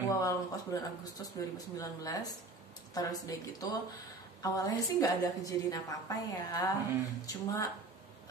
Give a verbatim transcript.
Awal pas bulan Agustus dua ribu sembilan belas terus udah gitu awalnya sih nggak ada kejadian apa-apa ya, hmm. cuma